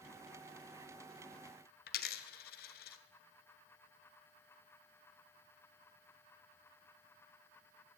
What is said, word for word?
(no speech)